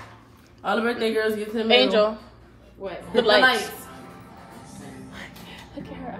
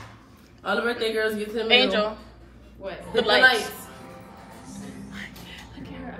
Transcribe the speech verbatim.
All the birthday girls get to the middle. Angel. What? With the lights. lights. Look at her.